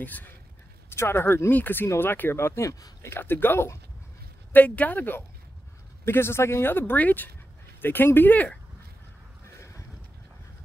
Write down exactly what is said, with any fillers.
He's trying to hurt me because he knows I care about them. They got to go. They got to go. Because it's like any other bridge, they can't be there.